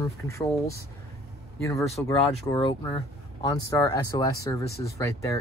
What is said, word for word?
roof controls, universal garage door opener, OnStar S O S services right there.